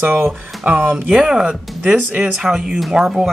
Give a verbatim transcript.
So um, yeah, this is how you marble.